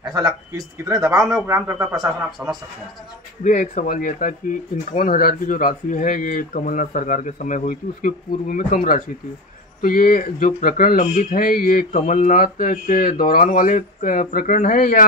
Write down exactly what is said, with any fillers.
ऐसा लग किस कितने दबाव में वो काम करता है प्रशासन, आप समझ सकते हैं इस चीज़। भैया एक सवाल ये था कि इक्यावन हज़ार की जो राशि है ये कमलनाथ सरकार के समय हुई थी, उसके पूर्व में कम राशि थी, तो ये जो प्रकरण लंबित है ये कमलनाथ के दौरान वाले प्रकरण है या